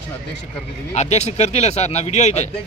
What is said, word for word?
ಅಧ್ಯಕ್ಷ ಕರೆದಿದ್ದೀವಿ. ಅಧ್ಯಕ್ಷ ಕರೆದಿಲ್ಲ ಸರ್, ನಾವು ವಿಡಿಯೋ ಇದೆ.